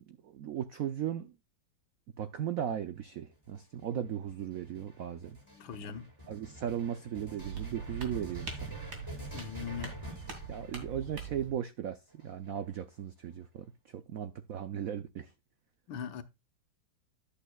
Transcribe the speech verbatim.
o çocuğun bakımı da ayrı bir şey. Nasıl diyeyim? O da bir huzur veriyor bazen. Tabii canım. Abi sarılması bile dediğim gibi bir huzur veriyor insana. Ya o yüzden şey boş biraz. Ya ne yapacaksınız çocuğu falan. Çok mantıklı hamleler değil.